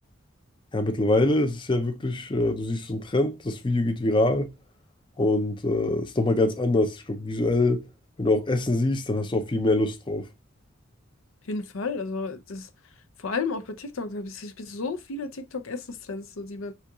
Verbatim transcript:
Ja, mittlerweile ist es ja wirklich, äh, du siehst so einen Trend, das Video geht viral und äh, ist nochmal ganz anders. Ich glaube, visuell, wenn du auch Essen siehst, dann hast du auch viel mehr Lust drauf. Auf jeden Fall. Also das vor allem auch bei TikTok, da gibt es gibt so viele TikTok-Essenstrends, so die man